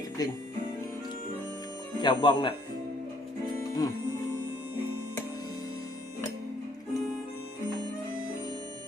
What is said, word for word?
กินแจ่วบองเนี่ยอืม